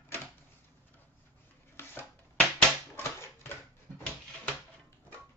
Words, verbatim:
(no speech)